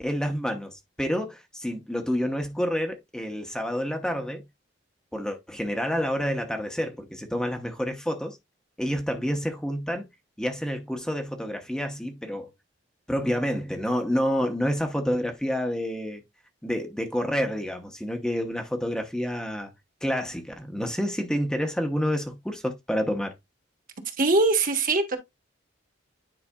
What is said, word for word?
en las manos. Pero si lo tuyo no es correr, el sábado en la tarde, por lo general a la hora del atardecer, porque se toman las mejores fotos, ellos también se juntan y hacen el curso de fotografía así, pero propiamente, no, no, no esa fotografía de, de, de correr, digamos, sino que una fotografía clásica. No sé si te interesa alguno de esos cursos para tomar. Sí, sí, sí,